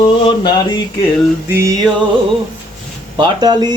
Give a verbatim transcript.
নারিকেল দিও পাটালি